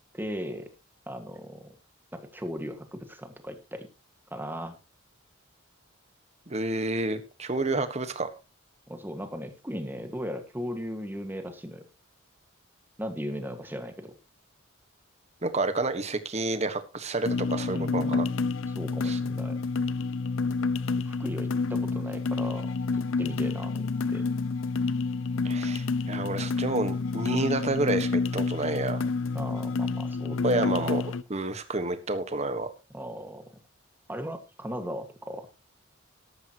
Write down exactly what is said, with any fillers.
で、あのなんか恐竜博物館とか行ったりかな。えー、恐竜博物館。あ、そう、なんかね、福井ね、どうやら恐竜有名らしいのよ。なんで有名なのか知らないけど。なんかあれかな、遺跡で発掘されたとかそういうことなのかな。そうかもしれない。福井は行ったことないから行ってみてえなと思って。いや、俺そっちも新潟ぐらいしか行ったことないや。ああ、まあまあそう。富山も、うん、福井も行ったことないわ。ああ、あれは金沢とかは